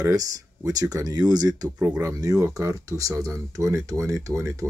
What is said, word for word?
with you can use it to program NeoCart twenty twenty, twenty twenty-one.